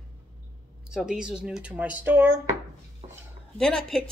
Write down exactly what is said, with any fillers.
So these was new to my store. Then I picked